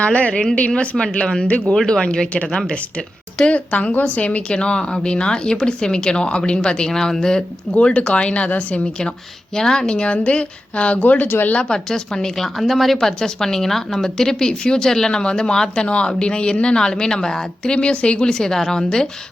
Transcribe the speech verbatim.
அதனால் ரெண்டு இன்வெஸ்ட்மெண்ட்டில் வந்து கோல்டு வாங்கி வைக்கிறது தான் பெஸ்ட்டு. ஃபஸ்ட்டு தங்கம் சேமிக்கணும் அப்படின்னா எப்படி சேமிக்கணும் அப்படின்னு பார்த்தீங்கன்னா வந்து கோல்டு காயினாக தான் சேமிக்கணும். ஏன்னா நீங்கள் வந்து கோல்டு ஜுவல்லாக பர்ச்சேஸ் பண்ணிக்கலாம். அந்த மாதிரி பர்ச்சேஸ் பண்ணிங்கன்னா நம்ம திருப்பி ஃப்யூச்சரில் நம்ம வந்து மாற்றணும் அப்படின்னா என்னனாலுமே நம்ம திரும்பியும் செய்கூலி சேதாரம் வந்து